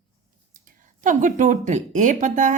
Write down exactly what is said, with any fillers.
तो हमको total A पता है